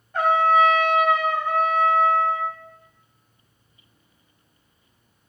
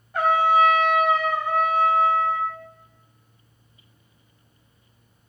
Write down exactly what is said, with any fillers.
(no speech)